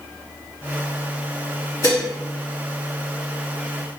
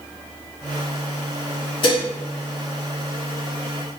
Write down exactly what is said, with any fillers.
(no speech)